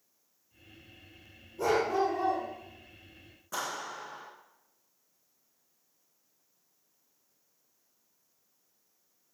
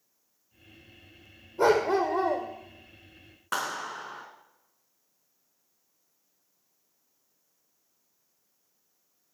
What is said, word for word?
(no speech)